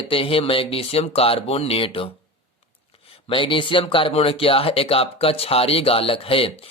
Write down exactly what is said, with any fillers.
कहते हैं magnesium carbonate. Magnesium carbonate क्या है? एक आपका क्षारीय गालक है।